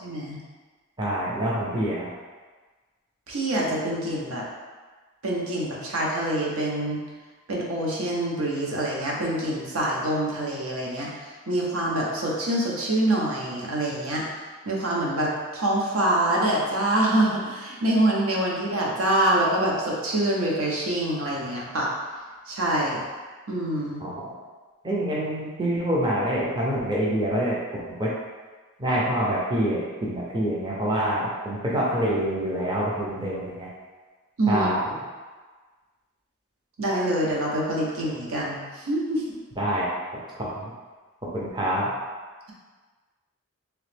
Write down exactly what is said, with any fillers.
ใช่ไหมใช่แล้วของพี่อ่ะพี่อาจจะเป็นกลิ่นแบบเป็นกลิ่นแบบชายทะเลเป็นเป็นโอเชียนบรีซอะไรเงี้ยเป็นกลิ่นสายลมทะเลอะไรเงี้ยมีความแบบสดชื่นสดชื่นหน่อยอะไรเงี้ยมีความเหมือนแบบท้องฟ้าแดดจ้าในวันในวันที่แดดจ้าแล้วก็แบบสดชื่น refreshing อะไรเงี้ยค่ะใช่อืมอ๋อเอ้ยงั้นที่พี่พูดมาได้ทำให้ผมได้ไอเดียว่าผมก็ได้ชอบแบบพี่กลิ่นแบบพี่อย่างเงี้ยเพราะว่าผมก็ชอบทะเลอยู่แล้วเป็นคนเดิมอย่างเงี้ยใช่อืมได้เลยเดี๋ยวเราไปผลิตกลิ่นนี้กันได้ขอบขอบคุณครับ